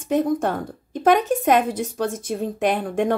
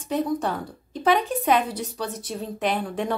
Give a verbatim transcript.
perguntando: e para que serve o dispositivo interno denominado